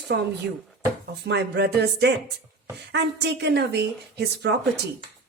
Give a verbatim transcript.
from you of my brother's death, and taken away his property